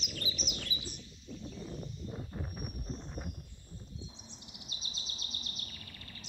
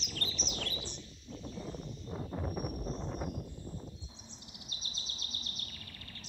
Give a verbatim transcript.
(no speech)